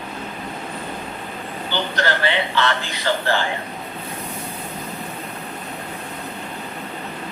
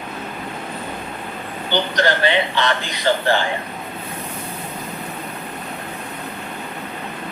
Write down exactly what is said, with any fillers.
सूत्र में आदि शब्द आया।